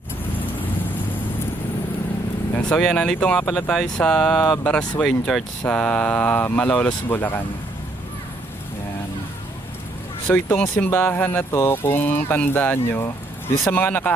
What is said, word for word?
So yan, nandito nga pala tayo sa Baraswain Church sa Malolos, Bulacan. Yan. So itong simbahan na to, kung tandaan nyo, yung sa mga naka